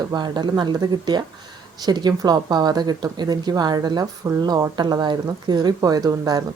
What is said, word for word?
വാഴയില നല്ലത് കിട്ടിയാൽ ശരിക്കും ഫ്ലോപ്പ് ആവാതെ കിട്ടും. ഇതെനിക്ക് വാഴയില ഫുള്ള് ഓട്ടുള്ളതായിരുന്നു, കീറിപ്പോയതും ഉണ്ടായിരുന്നു.